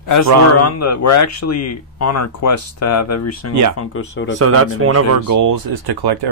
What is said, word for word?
As from, we're on the, we're actually on our quest to have every single yeah. Funko Soda. So that's one of our goals is to collect.